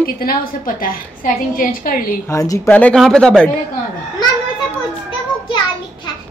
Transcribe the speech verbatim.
कितना उसे पता है, सेटिंग चेंज कर ली। हाँ जी, पहले कहाँ पे था बेड? पहले कहाँ था?